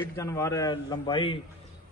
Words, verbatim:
जानवर है, लंबाई